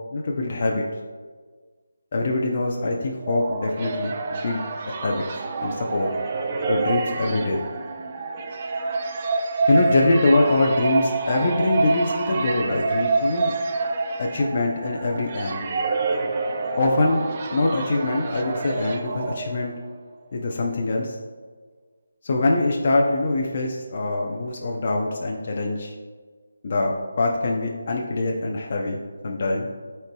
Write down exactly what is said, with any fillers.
you know, to build habit. Everybody knows, I think hope definitely build habits and support your dreams every day. You know, journey toward our dreams. Every dream begins with a goal, I think, you know, achievement and every aim. Often not achievement, I would say aim because achievement is the something else. So when we start, you know, we face uh, moves of doubts and challenge. The path can be unclear and heavy sometimes.